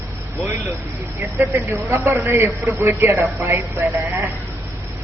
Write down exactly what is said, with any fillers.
கோயில் எத்தஞ்சு விளம்பரம் எப்படி போயிட்டியாடா பாய்ப்பல